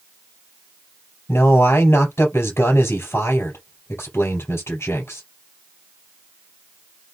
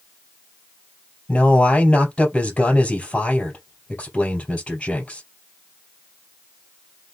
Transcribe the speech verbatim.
No, I knocked up his gun as he fired, explained Mister Jenks.